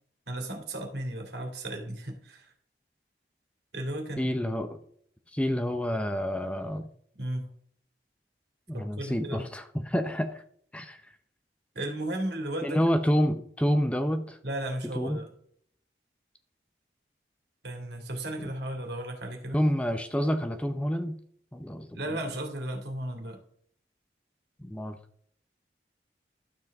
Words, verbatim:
انا اصلا بتسقط مني بقى، فحاول تساعدني. اللي هو في كان. اللي هو في اللي هو مم. أنا فكرني نسيت كده. برضه. المهم الواد ده اللي هو كان. توم توم دوت. لا لا، في مش هو توم ده. كان طب استنى كده، احاول ادور لك عليه كده. توم مش قصدك على توم هولاند ولا قصدك لا على لا، مش مين؟ قصدي، لا توم هولاند لا. أمال.